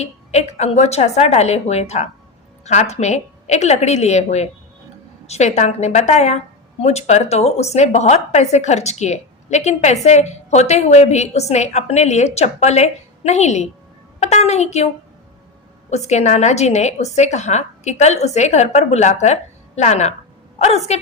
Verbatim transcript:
एक अंगोछा सा डाले हुए था, हाथ में एक लकड़ी लिए हुए। श्वेतांक ने बताया, मुझ पर तो उसने बहुत पैसे खर्च किए, लेकिन पैसे होते हुए भी उसने अपने लिए चप्पलें नहीं ली, पता नहीं क्यों। उसके नाना जी ने उससे कहा कि कल उसे घर पर बुलाकर लाना और उसके